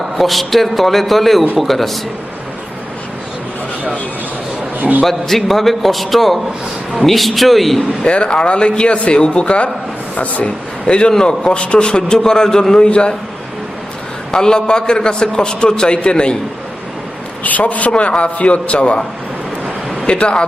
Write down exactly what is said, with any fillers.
কষ্টের তলে তলে উপকার আছে। বাহ্যিকভাবে কষ্ট নিশ্চয়ই এর আড়ালে কি আছে? উপকার আছে। এই জন্য কষ্ট সহ্য করার জন্যই যায়। আল্লাহ পাকের কাছে কষ্ট চাইতে নেই, সব সময় আফিয়ত চাওয়া, এটা